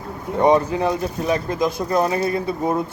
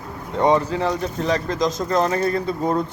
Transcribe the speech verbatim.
original যে flag B, দর্শকরা অনেকে কিন্তু গরু